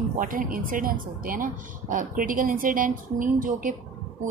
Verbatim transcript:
important incidents होते हैं ना, क्रिटिकल इंसिडेंट्स मीन जो कि